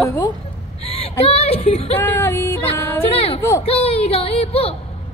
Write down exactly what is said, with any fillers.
가위바위보. 가위바위보. 좋아요. 가위바위보.